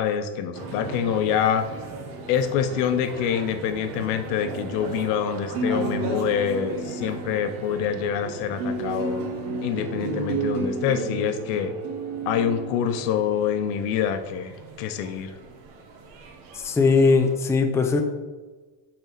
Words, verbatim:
que nos ataquen, o ya es cuestión de que independientemente de que yo viva donde esté o me mude, siempre podría llegar a ser atacado independientemente de donde esté, si es que hay un curso en mi vida que, que seguir. Sí, sí, pues